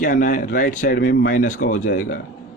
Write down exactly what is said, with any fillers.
क्या आना है, राइट साइड में माइनस का हो जाएगा।